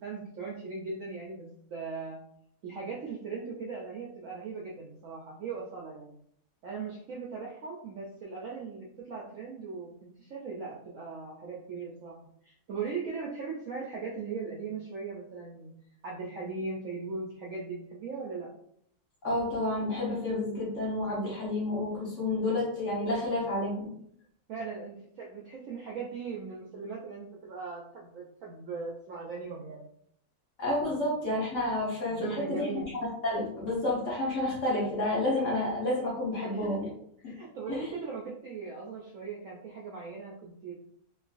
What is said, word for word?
فانز بتوعهم شيرين جدا يعني، بس آه، الحاجات الترند وكده اغانيها بتبقى رهيبه جدا بصراحه، هي واصاله يعني. انا مش كتير بتابعهم، بس الاغاني اللي بتطلع ترند وبتنتشر لا بتبقى حاجات جميله بصراحه. طب قولي لي كده، بتحبي تسمعي الحاجات اللي هي القديمه شويه، مثلا عبد الحليم، فيروز، الحاجات دي بتحبيها ولا لا؟ اه طبعا بحب فيروز جدا وعبد الحليم وأم كلثوم، دولت يعني لا خلاف عليهم. فعلا انت بت- بتحسي ان الحاجات دي من المسلمات ان انت تبقى تحب تحب تسمع اغانيهم يعني. اه بالظبط، يعني احنا في في ذوقك الحتة دي احنا جميل. مش هنختلف، بالظبط احنا مش هنختلف، ده لازم انا لازم اكون بحبهم يعني. طب قولي لي كده، لما كنت اصغر شويه كان في حاجه معينه كنت